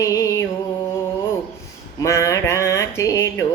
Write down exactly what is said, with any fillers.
મારા ચેલો